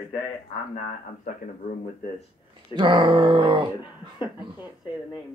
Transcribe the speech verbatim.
Day, I'm not. I'm stuck in a room with this. I can't say the name.